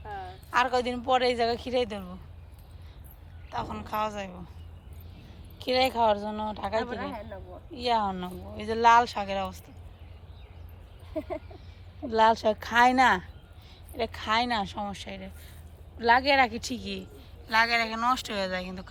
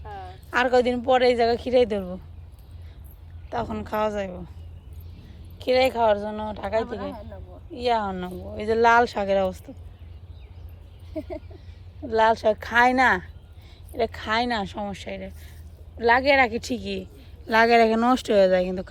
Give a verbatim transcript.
আর কদিন পরে এই জায়গায় খিরাই ধরবো, তখন খাওয়া যাইব। খিরাই খাওয়ার জন্য ঢাকায় থেকে ইয়া নেবো। এই যে লাল শাকের অবস্থা, লাল শাক খায় না, এটা খায় না, সমস্যা। এটা লাগিয়ে রাখি ঠিকই, লাগিয়ে রাখে নষ্ট হয়ে যায় কিন্তু